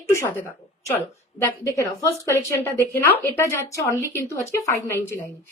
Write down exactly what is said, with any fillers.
একটু সাথে থাকো, চলো দেখে নাও। ফার্স্ট কালেকশনটা দেখে নাও, এটা যাচ্ছে অনলি কিন্তু আজকে ফাইভ নাইনটি নাইন।